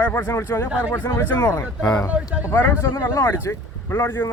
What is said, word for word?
ഫയർഫോഴ്സിനെ വിളിച്ചു കഴിഞ്ഞാൽ ഫയർഫോഴ്സിനെ വിളിച്ചെന്ന് പറഞ്ഞു. ഫയർഫോഴ്സ് വന്ന് വെള്ളം അടിച്ച് വെള്ളം അടിച്ച്